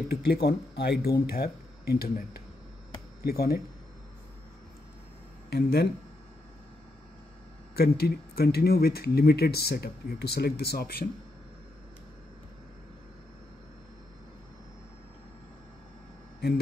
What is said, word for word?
to click on I don't have internet. Click on it and then continue continue with limited setup. You have to select this option.